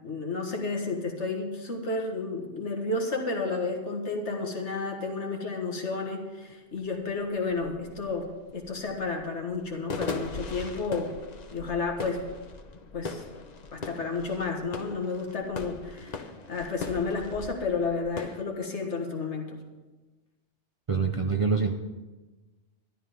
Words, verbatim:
No sé qué decirte, estoy súper nerviosa, pero a la vez contenta, emocionada, tengo una mezcla de emociones y yo espero que, bueno, esto, esto sea para, para mucho, ¿no? Para mucho tiempo y ojalá, pues, pues, hasta para mucho más, ¿no? No me gusta como apresurarme las cosas, pero la verdad es lo que siento en estos momentos. Pues me encanta que lo sientas.